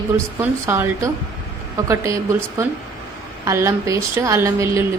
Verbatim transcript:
table spoon salt, ఒక table spoon అల్లం paste, అల్లం వెల్లుల్లి